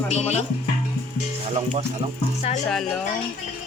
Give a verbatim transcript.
Ano man? Salong boss, salong. Salong. Salong.